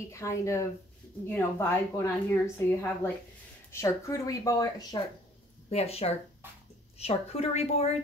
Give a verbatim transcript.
kind of, you know, vibe going on here. So you have like charcuterie board, char we have char charcuterie boards.